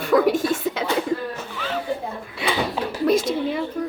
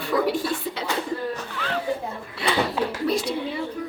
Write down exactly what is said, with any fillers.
forty-seven. Mister Nelson.